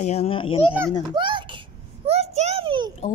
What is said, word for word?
Kaya nga, ayan, dami na. Look! Where's Daddy? Oh.